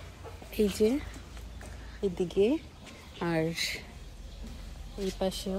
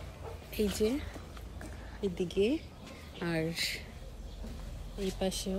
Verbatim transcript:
এই যে এদিকে আর এই পাশেও